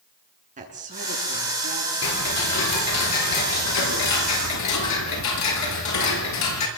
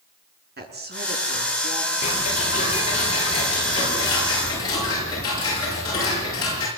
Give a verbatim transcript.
That side of things, yeah.